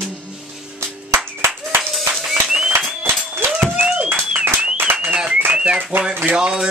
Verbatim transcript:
And at, at that point, we all